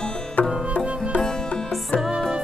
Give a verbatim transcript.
So